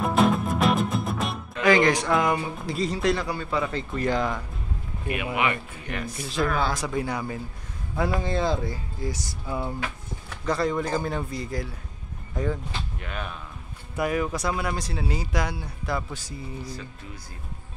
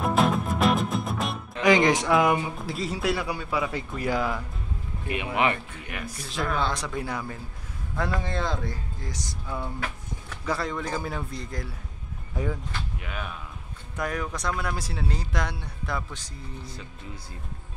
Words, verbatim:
Ayun guys, um, naghihintay lang kami para kay Kuya Kuya Mark, yes. Kasi siya yung makakasabay namin. Ang nangyayari is, um, magkakaiwalay kami ng vehicle. Ayun. Yeah. Tayo, kasama namin si Nathan, tapos si... Saduzi.